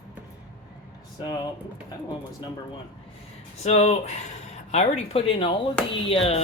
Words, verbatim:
So that one was number one. So I already put in all of the uh,